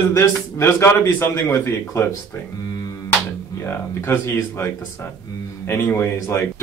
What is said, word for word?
There's there's got to be something with the eclipse thing. Mm. Yeah, because he's like the sun. Mm. Anyways, like